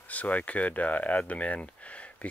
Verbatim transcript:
so I could uh, add them in.